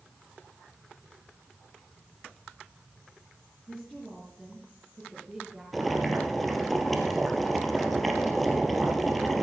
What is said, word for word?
Mister Lawson put the big black